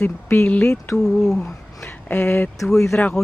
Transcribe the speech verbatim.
στην πύλη του, ε, του υδραγωγείου.